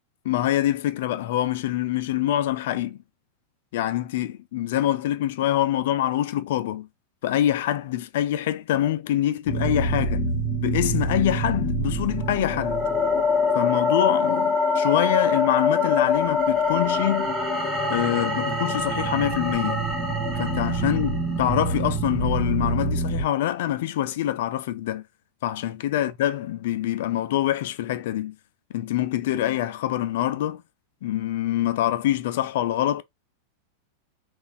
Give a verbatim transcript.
ما هي دي الفكرة بقى، هو مش ال- مش المعظم حقيقي. يعني انت زي ما قلت لك من شوية، هو الموضوع معلهوش رقابة، فأي حد في أي حتة ممكن يكتب أي حاجة باسم أي حد بصورة أي حد. فالموضوع شوية المعلومات اللي عليه ما بتكونش آه، ما بتكونش صحيحة مية في المية. فانت عشان تعرفي اصلا هو المعلومات دي صحيحة ولا لا، مفيش وسيلة تعرفك ده. فعشان كده ده بي- بيبقى الموضوع وحش في الحتة دي. انت ممكن تقري اي خبر النهاردة، م- ما تعرفيش ده صح ولا غلط.